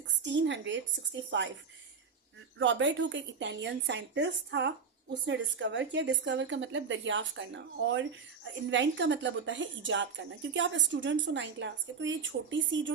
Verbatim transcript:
Sixteen sixty five. Robert Hooke एक Italian scientist था, उसने डिस्कवर किया। डिस्कवर का मतलब दरियाफ्त करना, और इन्वेंट का मतलब होता है ईजाद करना। क्योंकि आप स्टूडेंट्स हो नाइन क्लास के, तो ये छोटी सी जो